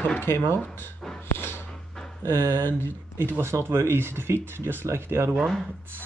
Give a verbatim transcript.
Code came out, and it was not very easy to fit, just like the other one. It's